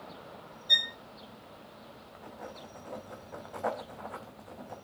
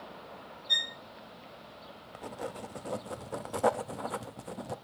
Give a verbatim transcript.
(no speech)